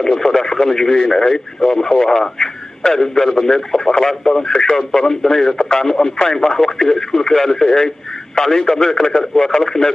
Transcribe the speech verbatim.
soo dhaaf qalin ahayd oo muxuu ahaa aad u dal badneed qof akhlaaq badan xishood badan danayda taqaan on time ah waqtiga iskuulka ilaalisay ahayd tacliinta dadka kale waa kala